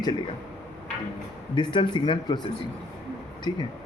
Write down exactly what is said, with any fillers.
चलेगा digital signal processing, ठीक है।